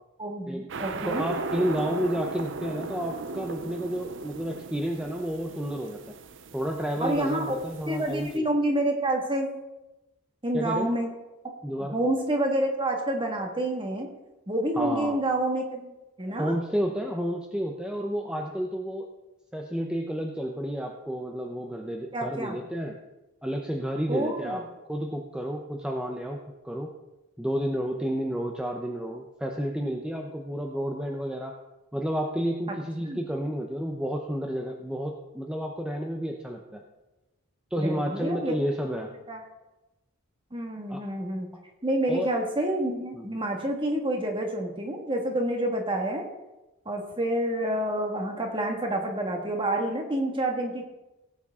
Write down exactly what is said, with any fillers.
Okay, तो okay. आप इन गाँव में जाके रुकते हैं ना, तो आपका रुकने का जो मतलब एक्सपीरियंस है ना, वो और सुंदर हो जाता है। थोड़ा और ट्रैवल करना यहाँ होम पड़ता है, स्टे थोड़ा टाइम वगैरह भी चाहिए। होंगे मेरे ख्याल से इन क्या कह रहे गाँवों में। हो दोबारा? होम स्टे वगैरह तो आजकल बनाते ही हैं, वो भी होंगे इन हाँ, गाँवों में कहीं, है ना? होम स्टे होता है, होम स्टे होता है, और वो आजकल तो वो फैसिलिटी एक अलग चल पड़ी है आपको, मतलब वो घर दे क्या घर दे क्या? देते हैं। अलग से घर ही दे देते हैं, ओ, आप खुद कुक करो, खुद सामान ले आओ, कुक करो। दो दिन रहो, तीन दिन रहो, चार दिन रहो, फैसिलिटी मिलती है आपको, पूरा ब्रॉडबैंड वगैरह। मतलब आपके लिए कोई किसी चीज़ अच्छा। की कमी नहीं होती, और वो बहुत सुंदर जगह, बहुत मतलब आपको रहने में भी अच्छा लगता है। तो नहीं हिमाचल में यार, तो ये ये सब है। तो हम्म आ- हम्म हम्म नहीं, मेरे और ख्याल से मैं हिमाचल की ही कोई जगह चुनती हूँ जैसे तुमने जो बताया है, और फिर अ, वहाँ का प्लान फटाफट बनाती हूँ। अब आ रही है ना तीन चार दिन की